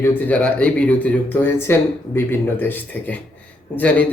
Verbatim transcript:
ভিডিওতে যারা এই ভিডিওতে যুক্ত হয়েছেন বিভিন্ন দেশ থেকে জানি